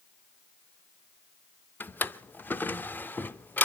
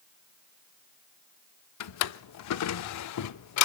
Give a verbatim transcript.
(no speech)